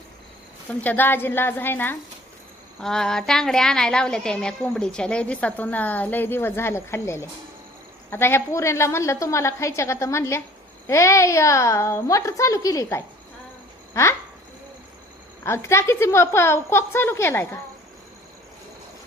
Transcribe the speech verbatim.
तुमच्या दाजींला आज आहे ना टांगड्या आणायला लावल्या त्या मी कोंबडीच्या. लय दिवसातून लय दिवस झालं खाल्लेले. आता ह्या पोरींला म्हणलं तुम्हाला खायच्या का, तर म्हणल्या ए मोटर चालू केली काय? हा टाकीची कॉक चालू केलाय का?